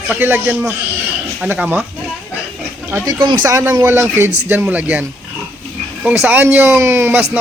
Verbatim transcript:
Pakilagyan mo. Anak ka mo? Ate, kung saan ang walang feeds, dyan mo lagyan. Kung saan yung mas na